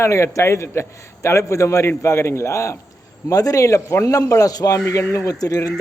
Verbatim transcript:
Tight தலைப்பு இந்த மாதிரின்னு பார்க்குறீங்களா? மதுரையில் பொன்னம்பல சுவாமிகள்னு ஒருத்தர் இருந்து